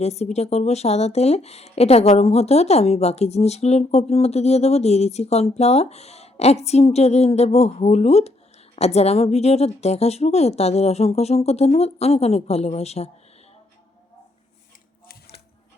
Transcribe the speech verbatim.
রেসিপিটা করব সাদা তেলে। এটা গরম হতে হতে আমি বাকি জিনিসগুলো কপির মধ্যে দিয়ে দেবো। দিয়ে দিচ্ছি কর্নফ্লাওয়ার, এক চিমটে দিয়ে দেবো হলুদ। আর যারা আমার ভিডিওটা দেখা শুরু করে তাদের অসংখ্য অসংখ্য ধন্যবাদ, অনেক অনেক ভালোবাসা।